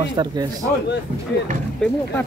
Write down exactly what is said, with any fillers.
Monster guys. P mu empat.